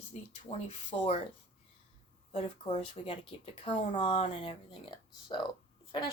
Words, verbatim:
the twenty-fourth. But of course, we got to keep the cone on and everything else. So, finish